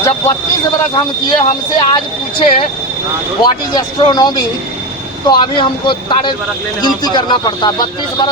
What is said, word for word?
जब बत्तीस बरस हम किए, हमसे आज पूछे व्हाट इज एस्ट्रोनॉमी, तो अभी हमको तारे गिनती करना पड़ता है। बत्तीस बरस